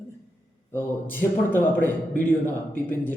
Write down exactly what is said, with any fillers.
જે પણ તમે આપણે વિડીયોના પીપીએન